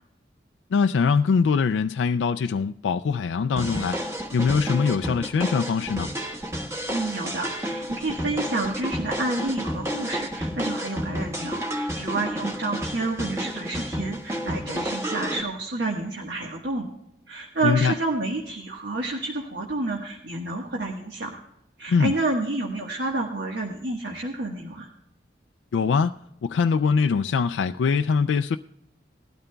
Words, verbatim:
那想让更多的人参与到这种保护海洋当中来，有没有什么有效的宣传方式呢？嗯，有的，你可以分享真实的案例和故事，那就很有感染力了。比如啊，用照片或者是短视频来展示一下受塑料影响的海洋动物。那明白。社交媒体和社区的活动呢，也能扩大影响。哎，嗯，那你有没有刷到过让你印象深刻的内容啊？有啊，我看到过那种像海龟，它们被塑